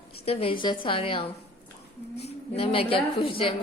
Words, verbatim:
İşte vejetaryen. Nemege pujemi.